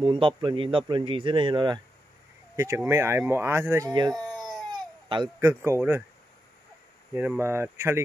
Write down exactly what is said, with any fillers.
muốn tập lần gì tập lần gì thế này nó là thì chẳng mấy ai mỏ á thế này chỉ như tự cực cổ rồi nên mà Charlie